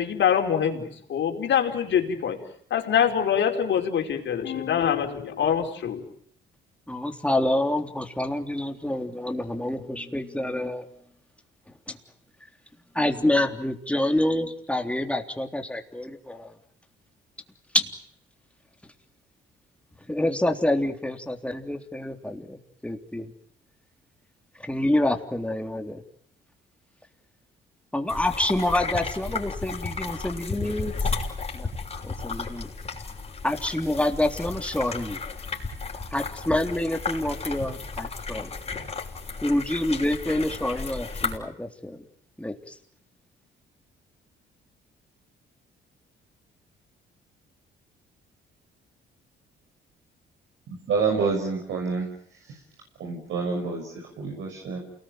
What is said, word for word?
این برام مهم نیست. خب میدمتون جدی پای. پس نظم و رعایت کنید بازی با کیفیت داشته. دم همتون گرم. آرمانس شروع. آقا سلام، خوشحالم که نمی‌تونم به هممون خوش بگذره. از مهرود جان و بقیه بچه‌ها تشکر می‌کنم. ارساس علی، ارساس علی جاش خیلی خالیه. جدی. خیلی وقت نیومده. آقا افشین مقدسیان و حسین بیدی، حسین بیدی نیست؟ حسین بیدی نیست. افشین مقدسیان و شاهی. حتما بینتون مافیا حتما. خروجی روزه یک بین شاهین و افشین مقدسیان. نکست. مثلا بازی میکنیم. امیدوارم بازی خوبی باشه.